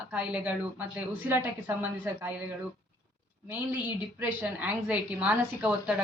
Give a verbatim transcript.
ಕಾಯಿಲೆಗಳು ಮತ್ತು ಉಸಿರಾಟಕ್ಕೆ ಸಂಬಂಧಿಸಿದ ಕಾಯಿಲೆಗಳು, ಮೇನ್ಲಿ ಈ ಡಿಪ್ರೆಷನ್, ಆಂಗ್ಸೈಟಿ, ಮಾನಸಿಕ ಒತ್ತಡ